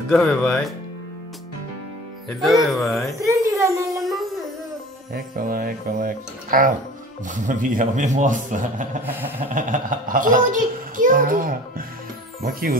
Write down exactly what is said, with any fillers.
Dove vai? E dove vai? Prendila nella mano. Eccola, eccola, eccola. Ah, mamma mia, non mi è mossa. Chiudi, chiudi. Ah, ma chiudi.